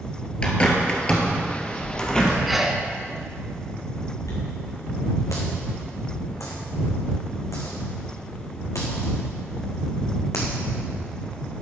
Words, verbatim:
(no speech)